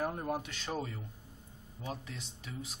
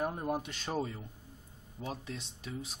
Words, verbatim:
I only want to show you what this does